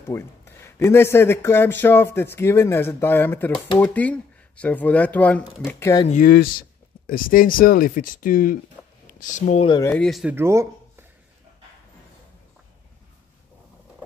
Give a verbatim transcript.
point. Then they say the camshaft that's given has a diameter of fourteen. So for that one, we can use a stencil if it's too small a radius to draw.